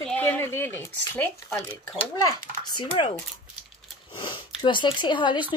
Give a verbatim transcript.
finder lige lidt slik og lidt cola. Zero. Du har slet ikke set højlys nu.